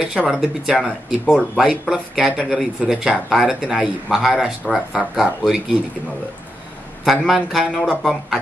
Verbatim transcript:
സുരക്ഷ വർദ്ധിപ്പിച്ചാണ് ഇപ്പോൾ Y plus category സുരക്ഷ താരത്തിനായി മഹാരാഷ്ട്ര സർക്കാർ ഒരുക്കിയിരിക്കുന്നത്. സൽമാൻ ഖാനോടൊപ്പം